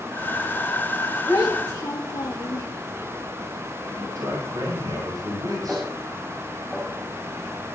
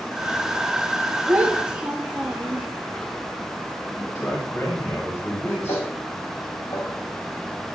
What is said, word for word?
It's like rain every three weeks.